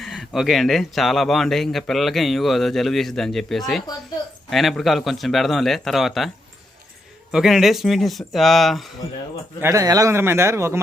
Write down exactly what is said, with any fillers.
Okay అండి, చాలా బాగుంటాయి. ఇంకా పిల్లలకి ఇవ్వదు, జలుబు చేసిద్ది అని చెప్పేసి అయినప్పటికీ వాళ్ళు కొంచెం పెడదాంలే తర్వాత. ఓకేనండి, స్వీట్ ఎలా ఉంది మా దగ్గర ఒక